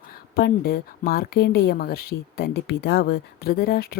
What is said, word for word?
പണ്ട് മാർക്കണ്ഡേയ മഹർഷി തൻ്റെ പിതാവ് ധൃതരാഷ്ട്ര